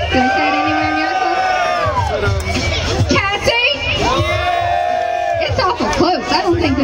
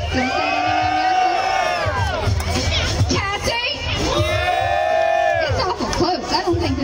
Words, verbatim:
You want to say it anywhere, Miracle? Cassie? Yeah! It's awful close. I don't think